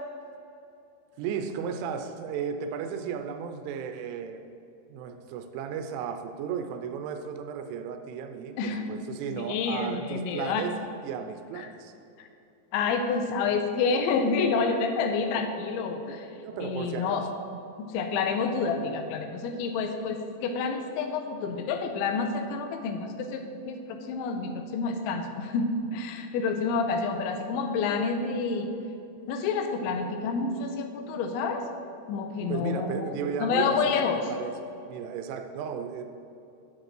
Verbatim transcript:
Liz, ¿cómo estás? Eh, ¿te parece si hablamos de eh, nuestros planes a futuro? Y cuando digo nuestros no me refiero a ti y a mí, por supuesto, sino Sí, a tus planes individual. y a mis planes. Ay, pues, ¿sabes qué? Sí, no, yo te entendí, tranquilo. No, pero por Eh, si acaso. no, si aclaremos dudas, diga, aclaremos aquí, pues, pues, ¿qué planes tengo a futuro? Yo creo que el plan más cercano que tengo es que estoy mis próximos, mi próximo descanso, mi próxima vacación, pero así como planes de, no soy de las que planifican mucho hacia el futuro, ¿sabes? Como que Pues mira, pe- no, no me veo digamos muy así, si te lejos. parece. Mira, exacto. No, eh,